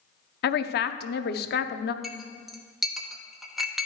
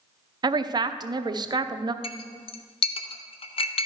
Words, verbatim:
Every fact and every scrap of knowledge